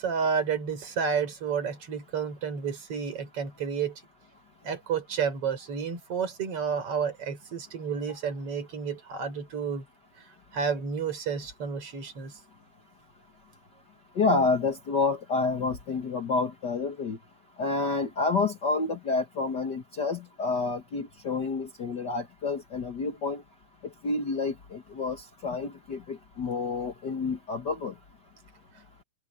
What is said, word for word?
uh, that decides what actually content we see and can create echo chambers, reinforcing our, our existing beliefs and making it harder to have new sense conversations. Yeah, that's what I was thinking about the other day. And I was on the platform and it just uh, keeps showing me similar articles and a viewpoint. It feels like it was trying to keep it more in a bubble.